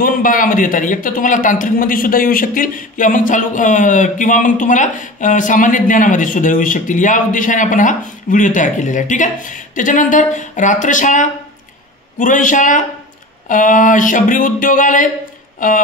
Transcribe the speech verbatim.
दोन भागामध्ये येतात. एक तर तुम्हाला तांत्रिकमध्ये सुद्धा येऊ शकतील किंवा मग चालू किंवा मग तुम्हाला सामान्य ज्ञानामध्ये सुद्धा येऊ शकतील. या उद्देशाने आपण हा व्हिडिओ तयार केलेला आहे. ठीक आहे. त्याच्यानंतर रात्रशाळा, कुरणशाळा, शबरी उद्योगालय,